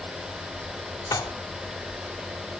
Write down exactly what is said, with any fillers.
(no speech)